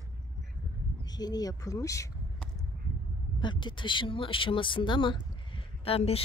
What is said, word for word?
Yeni yapılmış. Belki taşınma aşamasında ama ben bir